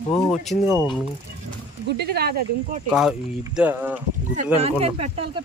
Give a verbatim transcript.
ఓ వచ్చిందిగా మమ్మీ గుడ్డిది కాదు అది ఇంకోటి ఇద్దా గుడ్డిది అనుకున్నా